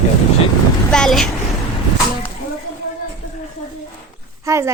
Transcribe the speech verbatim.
Vale. Hai